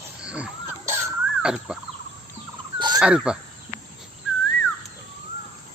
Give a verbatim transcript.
अरे पा अरे पा